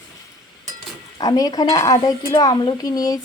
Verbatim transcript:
আমি এখানে আধা কিলো আমলকি নিয়েছি।